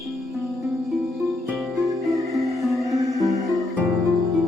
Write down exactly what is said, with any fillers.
(no speech)